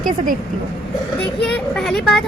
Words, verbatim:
कैसे देखती हो? देखिए, पहली बात